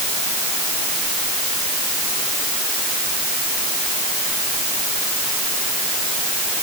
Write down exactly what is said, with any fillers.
(no speech)